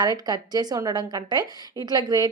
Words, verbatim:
carrot cut చేసి ఉండడం కంటే ఇట్లా గ్రేట్